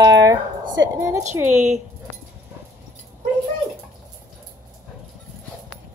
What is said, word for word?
are sitting in a tree.